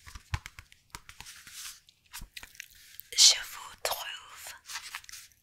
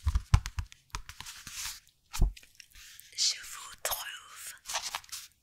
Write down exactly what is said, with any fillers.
Je vous trouve